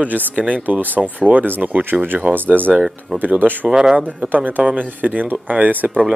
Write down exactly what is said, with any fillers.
Eu disse que nem tudo são flores no cultivo de rosa deserto no período da chuvarada, eu também estava me referindo a esse problema